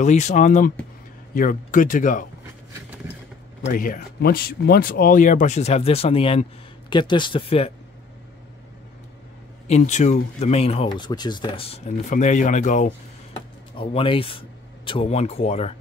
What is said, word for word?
release on them, you're good to go. Right here. Once once all the airbrushes have this on the end, get this to fit into the main hose, which is this. And from there you're going to go a one eighth to a one quarter